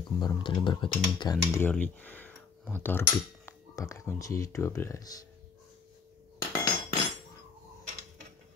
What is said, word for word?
warahmatullahi wabarakatuh. Ini ganti oli motor Beat pakai kunci dua belas.